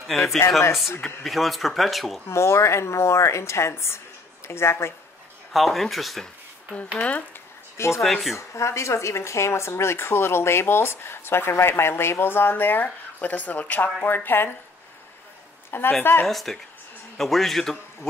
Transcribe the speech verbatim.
And it becomes, it becomes perpetual. More and more intense. Exactly. How interesting. Mm-hmm. These well, ones, thank you. Uh, these ones even came with some really cool little labels, so I can write my labels on there with this little chalkboard pen. And that's Fantastic. that. Fantastic. Now, where did you get the...